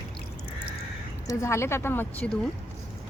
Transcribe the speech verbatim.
तर झालेत आता मच्छी धुवून.